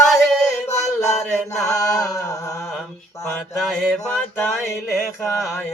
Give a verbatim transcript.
সাহেব আল্লাহর নাম পাতায় পাতায় লেখা